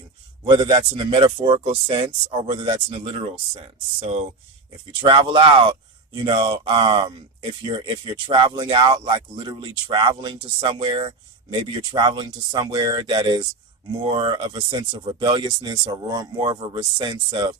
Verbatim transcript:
whether that's in a metaphorical sense or whether that's in a literal sense. So if you travel out, you know, um, if you're if you're traveling out, like literally traveling to somewhere, maybe you're traveling to somewhere that is more of a sense of rebelliousness or more of a sense of